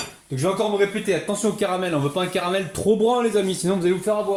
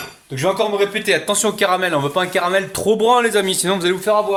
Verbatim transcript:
Donc je vais encore me répéter, attention au caramel, on veut pas un caramel trop brun les amis, sinon vous allez vous faire avoir.